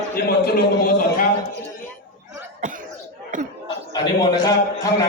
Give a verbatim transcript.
นิมนต์ขึ้นลงโบสถ์ครับอันนิมนต์นะครับข้างใน